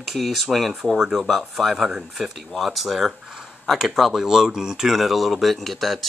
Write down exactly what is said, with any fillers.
key swinging forward to about five hundred fifty watts there. I could probably load and tune it a little bit and get that